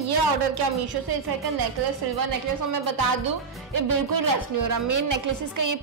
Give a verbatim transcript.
ये ऑर्डर किया मीशो से, इस का नेकलेस, सिल्वर नेकलेस, और मैं बता दूं ये बिल्कुल लेस नहीं हो रहा। मेन नेकलेसेस का ये